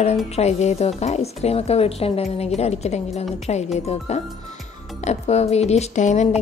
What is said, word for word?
Try ചെയ്ത് നോക്കാം. ഐസ്ക്രീമൊക്കെ വീട്ടിലുണ്ടെന്നുണ്ടെങ്കിൽ ഒരിക്കലെങ്കിലും ഒന്ന് ട്രൈ ചെയ്ത് നോക്കാം. അപ്പോൾ വീഡിയോ ഇഷ്ടമായിരുന്നുണ്ടെങ്കിൽ